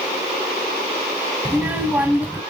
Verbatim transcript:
No one